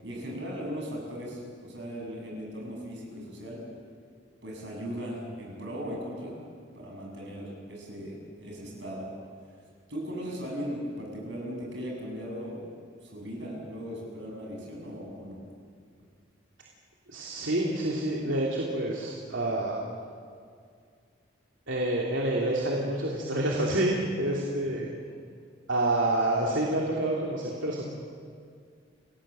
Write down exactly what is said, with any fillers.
Y en general algunos factores, o sea, el, el entorno físico y social, pues ayuda en pro o en contra para mantener ese, ese estado. ¿Tú conoces a alguien particularmente que haya cambiado su vida luego de superar una adicción o no? Sí, sí, sí. De hecho, pues ah, eh, en la iglesia hay muchas historias así. Este, ah, sí, me ha tocado conocer personas.